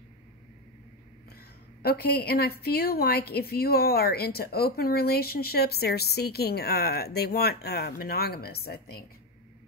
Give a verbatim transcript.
Okay, and I feel like if you all are into open relationships, they're seeking, uh, they want uh, monogamous, I think.